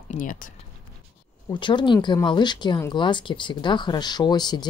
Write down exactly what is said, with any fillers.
нет. У черненькой малышки глазки всегда хорошо сидят.